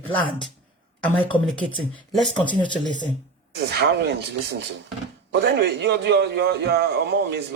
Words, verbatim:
planned. Am I communicating? Let's continue to listen. This is harrowing to listen to. But anyway, your your your your mom is